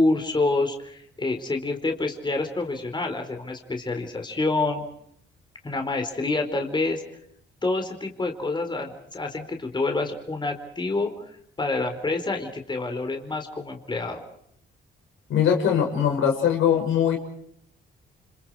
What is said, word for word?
cursos, eh, seguirte, pues ya eres profesional, hacer una especialización, una maestría tal vez. Todo ese tipo de cosas ha- hacen que tú te vuelvas un activo para la empresa y que te valoren más como empleado. Mira que no- nombraste algo muy